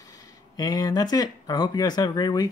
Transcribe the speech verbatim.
And that's it. I hope you guys have a great week.